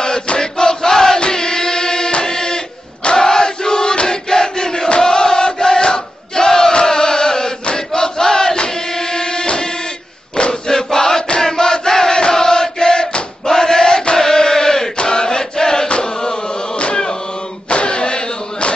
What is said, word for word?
को खाली आशूर के दिन हो गया जो को खाली उस फातिमा ज़हरा के भरे घर का है चलो